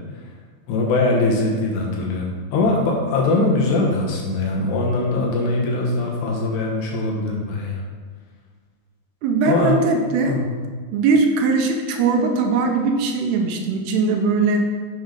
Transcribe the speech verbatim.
Bana bayağı lezzetliydi, hatırlıyorum. Ama ba- Adana güzeldi aslında yani. O anlamda Adana'yı biraz daha fazla beğenmiş olabilirim ben yani. Ben Ama Antep'te bir karışık çorba tabağı gibi bir şey yemiştim. İçinde böyle